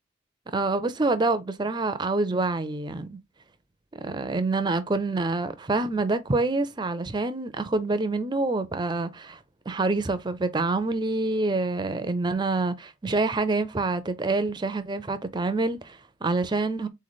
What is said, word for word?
آه، بص هو ده بصراحة عاوز وعي يعني. آه، ان انا اكون آه، فاهمة ده كويس علشان اخد بالي منه وابقى حريصة في في تعاملي. آه، ان انا مش اي حاجة ينفع تتقال، مش اي حاجة ينفع تتعمل علشان